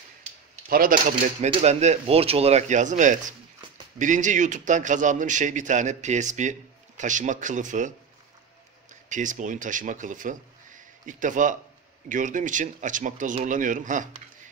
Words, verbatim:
Para da kabul etmedi. Ben de borç olarak yazdım. Evet. Birinci YouTube'dan kazandığım şey bir tane P S P taşıma kılıfı. P S P oyun taşıma kılıfı. İlk defa gördüğüm için açmakta zorlanıyorum. Ha.